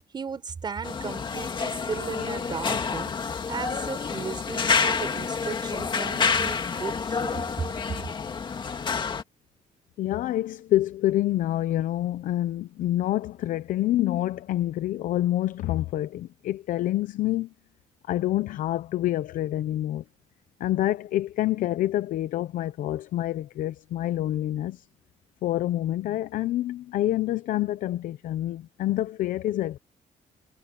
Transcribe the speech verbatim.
He would stand completely still in a dark room as if listening to the instructions in a book. Yeah, it's whispering now, you know, and not threatening, not angry, almost comforting. It tells me I don't have to be afraid anymore, and that it can carry the weight of my thoughts, my regrets, my loneliness for a moment. I and I understand the temptation and the fear is